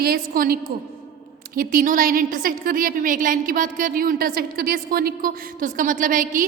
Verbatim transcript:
ये इस कोनिक को, ये तीनों लाइनें इंटरसेक्ट कर रही है। अभी मैं एक लाइन की बात कर रही हूँ, इंटरसेक्ट कर रही है इस कोनिक को, तो उसका मतलब है कि